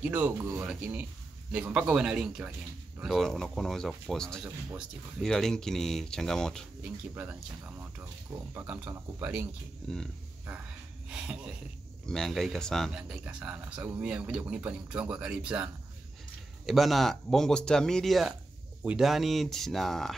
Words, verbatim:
kidogo, lakini ndio mpaka uwe na link, lakini ndio unakuwa unaweza kupost. Unaweza kupost hivyo. Bila link ni changamoto. Link brother ni changamoto huko, mpaka mtu anakupa link. Mm. Ah. Umehangaika sana. Umehangaika sana kwa sababu mimi amekuja kunipa ni mtu wangu wa karibu sana. E bana, Bongo Star Media, we done it, na